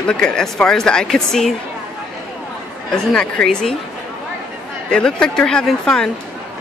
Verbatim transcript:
Look at as far as the eye could see. Isn't that crazy? They look like they're having fun.